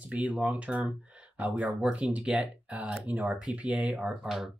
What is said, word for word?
to be long-term. Uh, we are working to get, uh, you know, our P P A, our, our